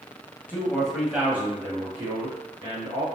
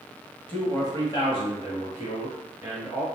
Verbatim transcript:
Two or three thousand of them were killed, and all